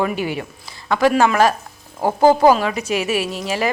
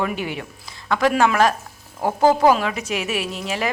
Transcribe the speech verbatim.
കൊണ്ടി വരും. അപ്പം നമ്മൾ ഒപ്പം ഒപ്പം അങ്ങോട്ട് ചെയ്ത് കഴിഞ്ഞ് കഴിഞ്ഞാൽ